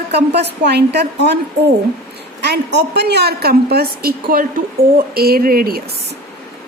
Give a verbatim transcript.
compass pointer on O and open your compass equal to O A radius.